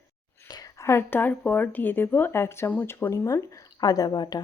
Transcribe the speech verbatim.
আর তারপর দিয়ে দেব এক চামচ পরিমাণ আদা বাটা।